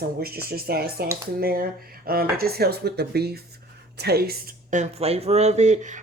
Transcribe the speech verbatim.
some Worcestershire sauce in there. Um, it just helps with the beef taste and flavor of it.